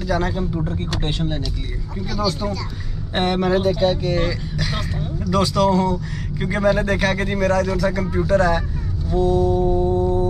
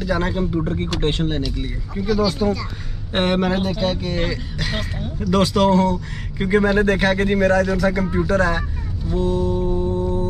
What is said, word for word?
जाना है कंप्यूटर की कोटेशन लेने के लिए, क्योंकि दोस्तों ए, मैंने देखा कि दोस्तों क्योंकि मैंने देखा कि जी मेरा जो सा कंप्यूटर है वो